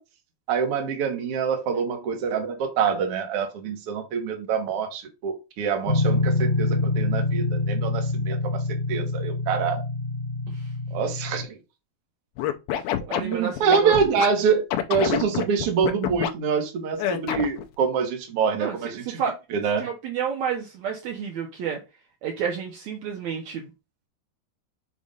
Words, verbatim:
Aí uma amiga minha, ela falou uma coisa adotada, né? Ela falou, Vinícius, eu não tenho medo da morte, porque a morte é a única certeza que eu tenho na vida. Nem meu nascimento é uma certeza. Eu, caralho. Nossa. É verdade. Eu acho que estou subestimando muito, né? Eu acho que não é sobre é. como a gente morre, né? Não, como a gente fa... vive, né? A opinião mais, mais terrível que é, é que a gente simplesmente